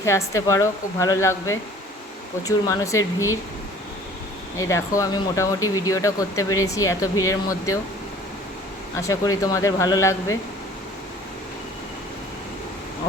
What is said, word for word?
আসতে পারো, খুব ভালো লাগবে। প্রচুর মানুষের ভিড়। এই দেখো আমি মোটামুটি ভিডিওটা করতে পেরেছি এত ভিড়ের মধ্যেও। আশা করি তোমাদের ভালো লাগবে।